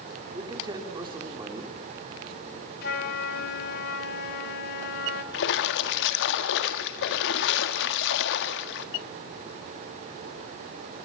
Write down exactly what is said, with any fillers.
You can take for some money.